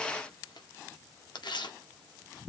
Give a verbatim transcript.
(no speech)